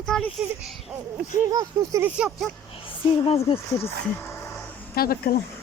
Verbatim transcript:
Bir tane size sihirbaz gösterisi yapacağım. Sihirbaz gösterisi. Hadi bakalım.